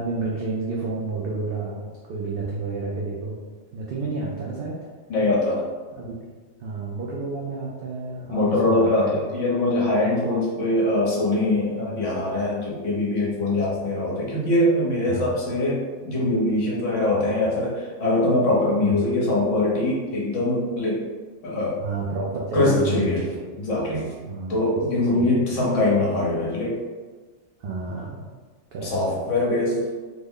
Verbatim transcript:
अभी mid range के phone Motorola कोई भी नथिंग वगैरह के देखो, नथिंग में नहीं आता ना शायद नहीं होता अभी। हाँ मोटोरोला में आता है, हाँ उसमें मोटोरोला पे आता आता है। है यार। मुझे हाई एंड फोन्स पे सोनी याद आ रहा है, जो ए बी बी फोन याद नहीं रहा होता है, क्योंकि यार मेरे हिसाब से जो म्यूजिशियंस वगैरह होते हैं, या फिर अगर तुम्हें प्रॉपर म्यूजिक या साउंड क्वालिटी एकदम लाइक हाँ प्रॉपर चाहिए क्रिस्प चाहिए, बिल्कुल। एग्जैक्टली, हाँ तो यू क्रिस्प चाहिए। Need some kind of hardware like हाँ करेक्ट। Software based